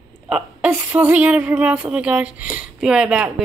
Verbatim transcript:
Uh, it's falling out of her mouth. Oh my gosh. Be right back.